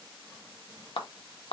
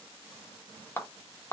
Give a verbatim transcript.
(no speech)